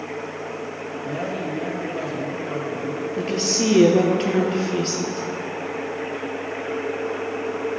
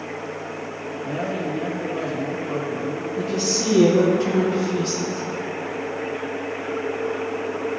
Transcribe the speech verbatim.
You can see everyone trying to fix it.